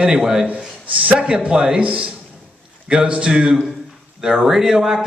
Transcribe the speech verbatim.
Anyway, second place goes to their radioactive